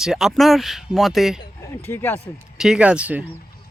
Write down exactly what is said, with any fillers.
আপনার মতে ঠিক আছে ঠিক আছে